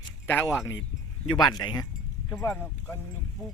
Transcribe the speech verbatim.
จ้าออกนี่อยู่บ้านไหนฮะก็บ้านกัน